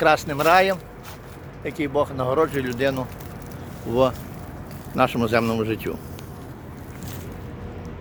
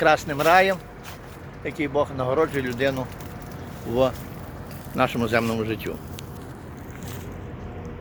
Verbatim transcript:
красним раєм, який Бог нагороджує людину в нашому земному життю.